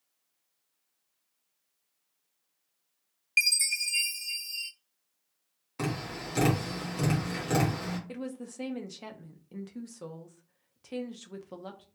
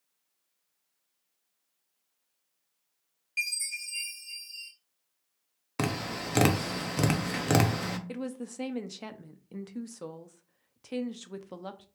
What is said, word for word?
It was the same enchantment in two souls, tinged with voluptuous